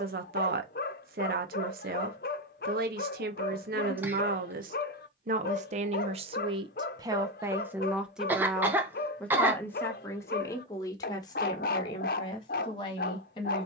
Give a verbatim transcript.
as I thought, said I to myself. The lady's temper is none of the mildest, notwithstanding her sweet, pale face and lofty brow, where thought and suffering seem equally to have stamped their impress. The lady, and